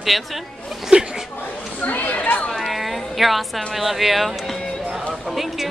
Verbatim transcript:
Dancing? You're awesome. I love you. Thank you.